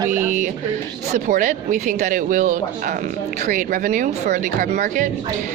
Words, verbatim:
We support it. We think that it will um, create revenue for the carbon market.